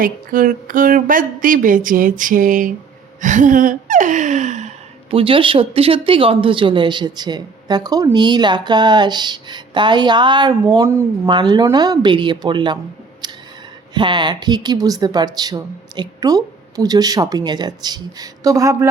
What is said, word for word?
কুরকুর বাদ্দি বেজেছে। পুজোর সত্যি সত্যি গন্ধ চলে এসেছে। দেখো নীল আকাশ, তাই আর মন মানল না, বেরিয়ে পড়লাম। হ্যাঁ, ঠিকই বুঝতে পারছো, একটু পুজোর শপিংয়ে যাচ্ছি। তো ভাবলাম